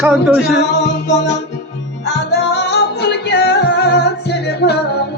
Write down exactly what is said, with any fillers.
Kanka şey.